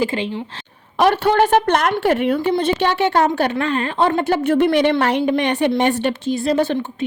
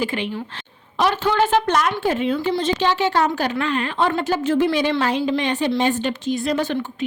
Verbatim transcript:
लिख रही हूँ और थोड़ा सा प्लान कर रही हूँ कि मुझे क्या क्या काम करना है और मतलब जो भी मेरे माइंड में ऐसे मेस्ड अप चीज़ें बस उनको